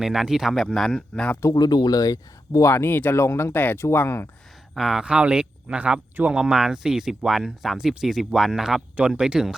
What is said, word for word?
ในนั้นที่ทำแบบนั้นนะครับทุกฤดูเลยบัวนี่จะลงตั้งแต่ช่วงข้าวเล็กนะครับช่วงประมาณสี่สิบวันสามสิบ สี่สิบวันนะครับจนไปถึง